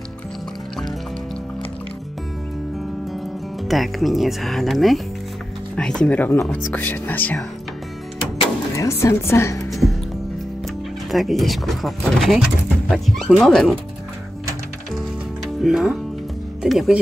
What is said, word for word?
Tak, my nezahádame a ideme rovno odskúšať našeho nového samca. Tak ideš ku chlapovi, hej? Poď ku novému. No, teď budeš